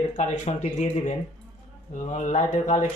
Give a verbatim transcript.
কালেকশনটি দিয়ে দিবেন। লাইটের কালেকশন